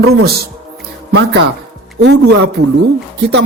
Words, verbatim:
rumus. Maka U dua puluh kita